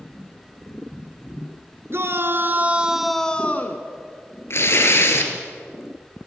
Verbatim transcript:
Gol!